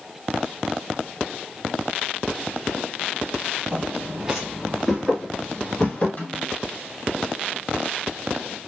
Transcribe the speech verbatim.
(no speech)